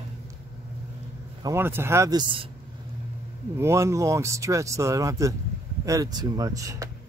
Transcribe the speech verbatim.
I wanted to have this one long stretch so that I don't have to edit too much.